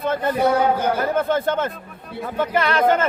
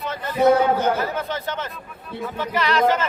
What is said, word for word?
Shabash. Apakah Shabash?